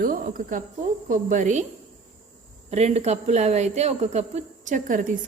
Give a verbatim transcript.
ఒక కప్పు కొబ్బరి, రెండు కప్పులు అవి అయితే ఒక కప్పు చక్కెర తీసుకు